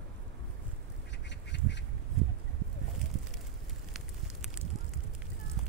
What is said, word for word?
(no speech)